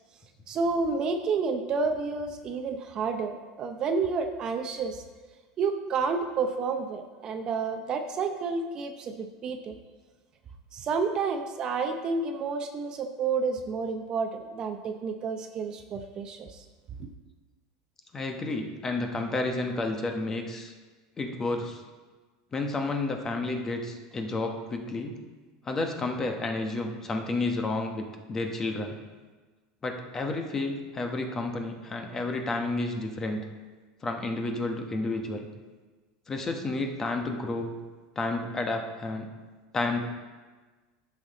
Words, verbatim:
So, making interviews even harder uh, when you're anxious, you can't perform well, and uh, that cycle keeps repeating. Sometimes I think emotional support is more important than technical skills for freshers. I agree, and the comparison culture makes it worse. When someone in the family gets a job quickly, others compare and assume something is wrong with their children. But every field, every company, and every timing is different from individual to individual. Freshers need time to grow, time to adapt, and time